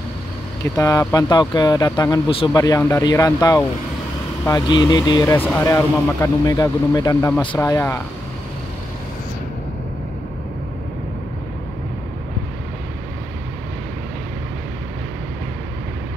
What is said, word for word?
Kita pantau kedatangan bus sumber yang dari rantau pagi ini di rest area Rumah Makan Numega Gunung Medan Damas Raya.